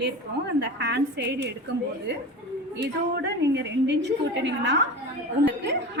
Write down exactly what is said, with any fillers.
இருக்கும். அந்த hand side எடுக்கும்போது இதோட நீங்கள் ரெண்டு இன்ச் கூட்டினீங்கன்னா உங்களுக்கு